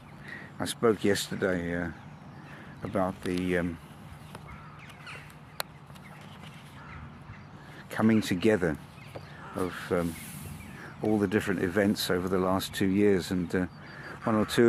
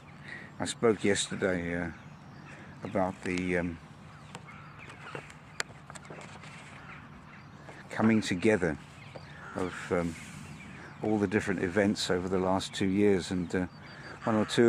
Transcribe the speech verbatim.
I spoke yesterday uh, about the um, coming together of um, all the different events over the last two years, and uh, one or two